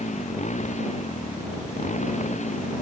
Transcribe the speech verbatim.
(no speech)